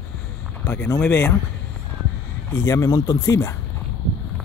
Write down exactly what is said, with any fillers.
para que no me vean y ya me monto encima.